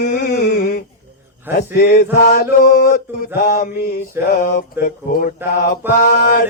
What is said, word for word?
हसे झालो तुझा मी शब्द खोटा पाड